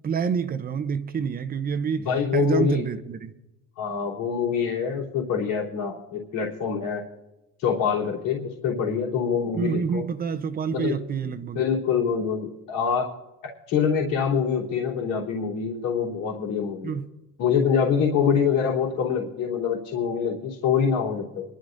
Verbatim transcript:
Plan ही कर रहा हूँ, देखी नहीं है क्योंकि अभी भाई वो एग्जाम मूवी, चल रहे थे मेरे। हाँ वो मूवी है, उसमें पड़ी है अपना, एक प्लेटफॉर्म है चौपाल करके, उस पे पड़ी है, तुम वो मूवी हम्म हम्म हम्म, देखो। पता है चौपाल पे ही मतलब आती है लगभग। बिल्कुल बिल्कुल, आ एक्चुअल में क्या मूवी होती है ना पंजाबी मूवी, तो वो बहुत बढ़िया मूवी है। हम्म। मुझे पंजाबी की कॉमेडी वगैरह बहुत कम लगती है, मतलब अच्छी मूवी लगती है स्टोरी ना हो जब तक।